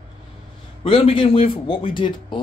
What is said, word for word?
We're going to begin with what we did